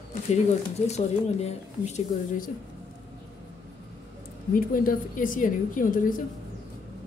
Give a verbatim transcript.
फेरि गरिदिन्छु है, सरी मैले मिस्टेक गरेर रहेछ। मिड पोइन्ट अफ एसी भनेको के हुँदो रहेछ?